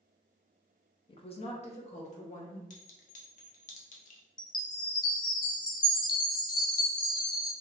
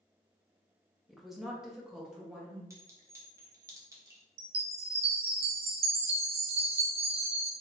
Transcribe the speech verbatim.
It was not difficult for one who